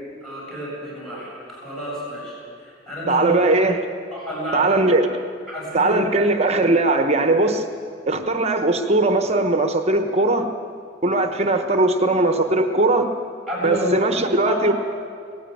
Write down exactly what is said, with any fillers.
اه كده اتنين واحد. خلاص ماشي. انا تعالى بقى دلوقتي ايه، اختار اللاعب. تعالى ن- تعالى حسن. نتكلم اخر لاعب. يعني بص، اختار لاعب اسطوره مثلا من اساطير الكوره. كل واحد فينا يختار اسطوره من اساطير الكوره. حد من بس ماشي الاساطير دلوقتي. بتوعنا.